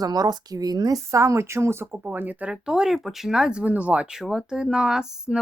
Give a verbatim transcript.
заморозки війни саме чомусь окуповані території починають звинувачувати нас.